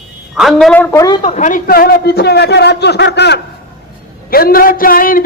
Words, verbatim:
আন্দোলন করেই তো খানিকটা হলে পিছিয়ে গেছে রাজ্য সরকার। কেন্দ্রের যে আইন